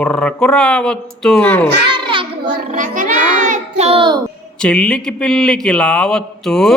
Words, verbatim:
బుర్రకు రావత్తు చెల్లికి పిల్లికి లావత్తు